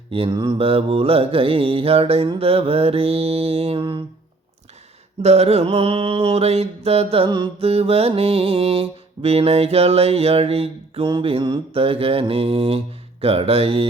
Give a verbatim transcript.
இன்ப உலகை அடைந்தவரே. தருமம் உரைத்த தந்துவனே, வினைகளை அழிக்கும் விந்தகனே, கடையிலானவனே,